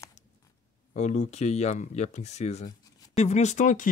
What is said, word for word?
Olha o Luke e a, e a princesa. Os livrinhos estão aqui.